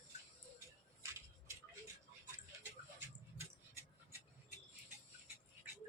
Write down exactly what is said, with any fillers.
(no speech)